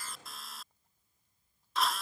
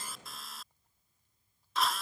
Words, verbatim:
(no speech)